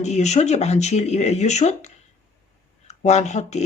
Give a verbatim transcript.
you should يبقى هنشيل you should وهنحط